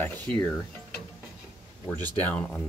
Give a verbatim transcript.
here, we're just down on